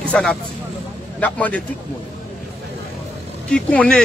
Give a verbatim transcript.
Qui ça n'a pas dit? N'a demandé tout le monde. Qui connaît